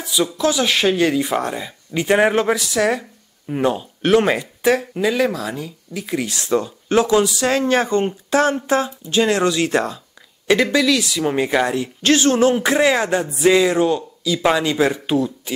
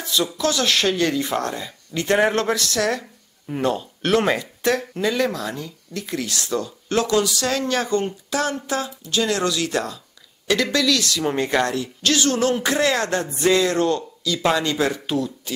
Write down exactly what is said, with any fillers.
ragazzo cosa sceglie di fare? Di tenerlo per sé? No, lo mette nelle mani di Cristo, lo consegna con tanta generosità. Ed è bellissimo, miei cari, Gesù non crea da zero i pani per tutti.